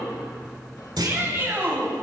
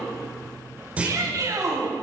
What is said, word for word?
(no speech)